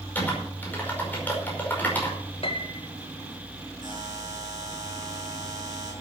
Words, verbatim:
(no speech)